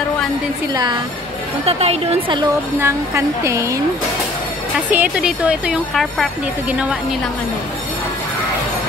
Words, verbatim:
Laruan din sila. Punta tayo doon sa loob ng canteen. Kasi ito dito, ito yung car park dito, ginawa nilang ano.